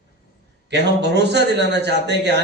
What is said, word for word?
कि हम भरोसा दिलाना चाहते हैं कि